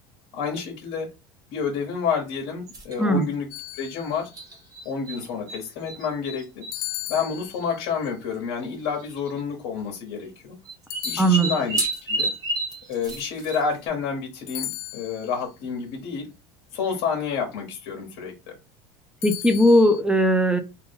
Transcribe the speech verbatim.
Aynı şekilde bir ödevim var diyelim, on Hı. günlük sürecim var, on gün sonra teslim etmem gerekti. Ben bunu son akşam yapıyorum, yani illa bir zorunluluk olması gerekiyor. İş için de Anladım. aynı şekilde. Bir şeyleri erkenden bitireyim, rahatlayayım gibi değil, son saniye yapmak istiyorum sürekli. Peki bu, eee